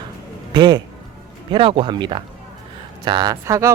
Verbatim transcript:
배, 배라고 합니다. 자, 사과